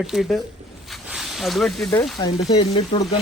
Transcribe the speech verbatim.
വെട്ടിയിട്ട് അത് വെട്ടിയിട്ട് അതിൻ്റെ സൈഡിൽ ഇട്ട് കൊടുക്കാൻ